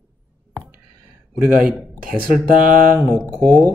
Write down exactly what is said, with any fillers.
우리가 이 that을 딱 놓고